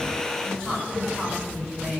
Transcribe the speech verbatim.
Top of the top.